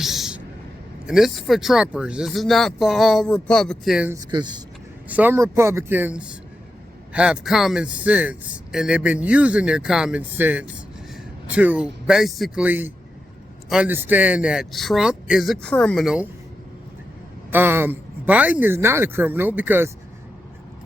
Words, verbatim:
And this is for Trumpers. This is not for all Republicans, because some Republicans have common sense, and they've been using their common sense to basically understand that Trump is a criminal. Um, Biden is not a criminal, because